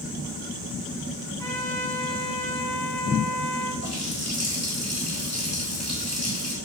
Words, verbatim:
(no speech)